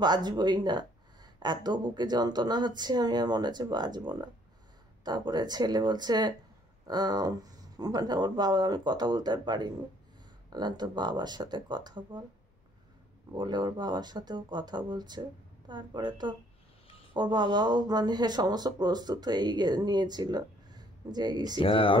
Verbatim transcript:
বাঁচবই না, এত বুকে যন্ত্রণা হচ্ছে আমি আর মনে হচ্ছে বাঁচবো না। তারপরে ছেলে বলছে মানে ওর বাবা, আমি কথা বলতে আর পারিনি, বললাম তোর বাবার সাথে কথা বল, বলে ওর বাবার সাথেও কথা বলছে। তারপরে তো ওর বাবাও মানে সমস্ত প্রস্তুত হয়ে নিয়েছিল যে